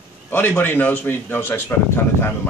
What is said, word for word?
Anybody who knows me knows I spend a ton of time in my